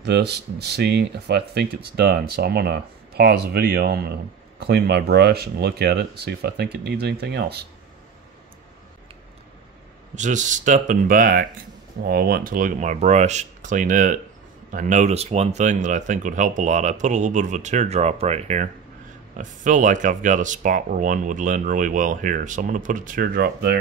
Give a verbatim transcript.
this and see if I think it's done. So I'm gonna pause the video, I'm gonna clean my brush and look at it and see if I think it needs anything else. Just stepping back while I went to look at my brush, clean it, I noticed one thing that I think would help a lot. I put a little bit of a teardrop right here. I feel like I've got a spot where one would blend really well here, so I'm going to put a teardrop there.